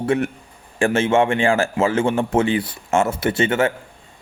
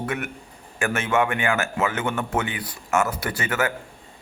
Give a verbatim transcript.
Google എന്ന യുവാവിനെയാണ് Vallikunnam police arrest ചെയ്തത്.